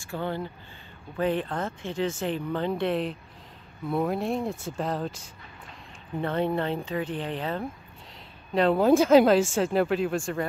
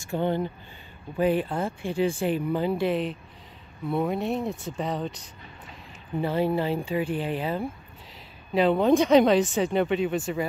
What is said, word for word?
It's gone way up. It is a Monday morning. It's about nine, nine thirty a m Now, one time I said nobody was around.